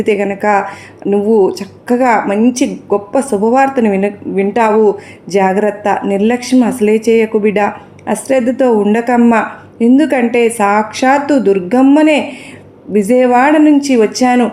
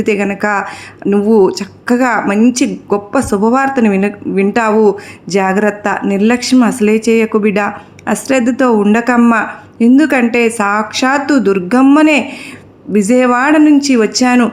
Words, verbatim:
అయితే గనక నువ్వు చక్కగా మంచి గొప్ప శుభవార్తను విన వింటావు జాగ్రత్త, నిర్లక్ష్యం అసలే చేయకు బిడ్డ, అశ్రద్ధతో ఉండకమ్మ. ఎందుకంటే సాక్షాత్తు దుర్గమ్మనే విజయవాడ నుంచి వచ్చాను